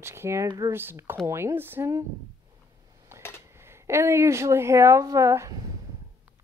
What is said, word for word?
Canisters and coins, and and they usually have uh,